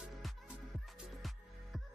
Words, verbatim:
(no speech)